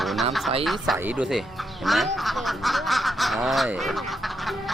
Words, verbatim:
โอ้น้ำใสใสดูสิเห็นไหมใช่